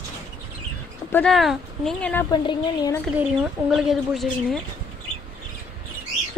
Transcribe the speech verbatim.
அப்போ தான் நீங்கள் என்ன பண்ணுறீங்கன்னு எனக்கு தெரியும், உங்களுக்கு எது பிடிச்சிருக்குன்னு.